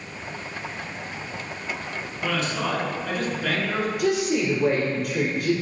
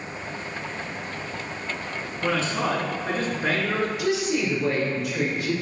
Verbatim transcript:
When I'm shot, I just bang it or Just see the way he treats you.